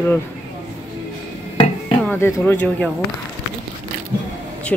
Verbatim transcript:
আমাদের ধরো যোগ যাবো